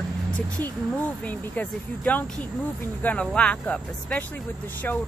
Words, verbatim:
to keep moving, because if you don't keep moving, you're gonna lock up, especially with the shoulder.